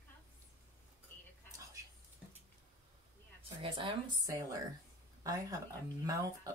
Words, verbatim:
Sorry guys, I'm a sailor. I have a mouth